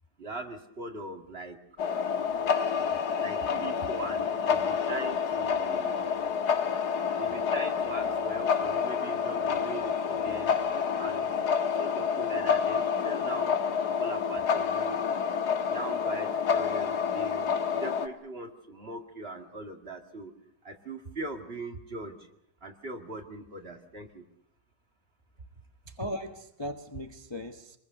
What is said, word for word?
You have a squad of like like people, and you'll be trying to you'll be trying to ask for help, or maybe you've not been doing it for them, and such of thing like that. Then things now fall apart again. Now by they definitely want to mock you and all of that. So I feel fear of being judged and fear of burdening others. Thank you. All right, that makes sense.